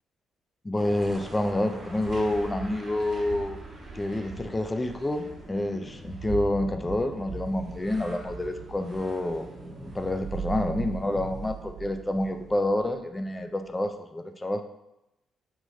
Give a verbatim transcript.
Pues vamos a ver, tengo un amigo que vive cerca de Jalisco, es un tío encantador, nos llevamos muy bien, hablamos de vez en cuando, un par de veces por semana, lo mismo, no hablamos más porque él está muy ocupado ahora, que tiene dos trabajos o tres trabajos,